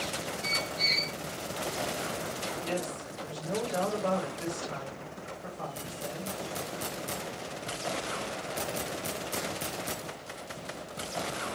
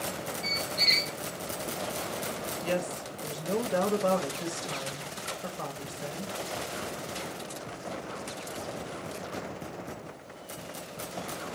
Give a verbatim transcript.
Yes, there's no doubt about it this time, her father said.